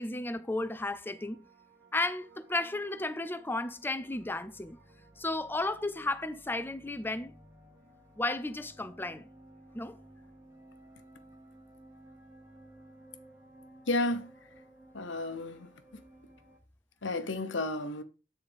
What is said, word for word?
freezing and a cold has setting, and the pressure and the temperature constantly dancing. So all of this happens silently when while we just complain. No? Yeah, um, I think um,